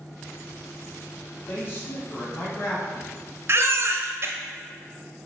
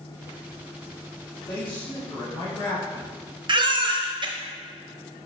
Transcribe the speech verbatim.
They snicker at my graphic.